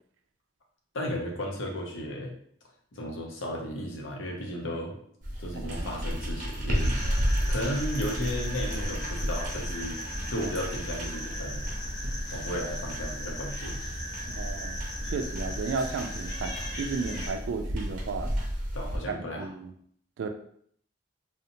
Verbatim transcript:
但感觉观测过去也怎么说少了点意思嘛，因为毕竟都都是已经发生的事情，所以可能有些内幕我不知道，但是就我比较偏向于呃往未来方向比较关注。哦，确实啊，人要向前看，一直缅怀过去的话，对，好像不太好。对。